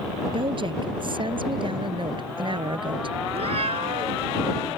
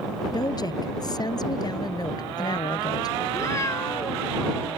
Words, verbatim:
Bill Jenkins sends me down a note an hour ago.